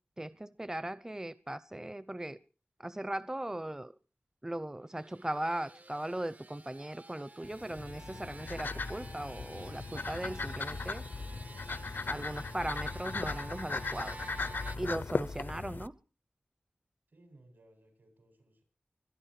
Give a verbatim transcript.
Tienes que esperar a que pase, porque hace rato lo, o sea, chocaba, chocaba lo de tu compañero con lo tuyo, pero no necesariamente era tu culpa o la culpa de él, simplemente algunos parámetros no eran los adecuados. Y lo solucionaron, ¿no? Sí, no, ya, ya quedó todo solucionado.